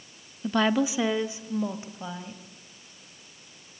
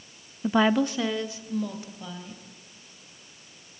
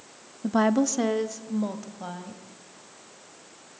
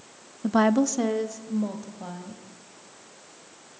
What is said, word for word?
The Bible says multiply.